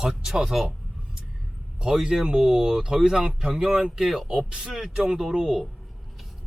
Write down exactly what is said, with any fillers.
거쳐서 거의 이제 뭐 더 이상 변경할 게 없을 정도로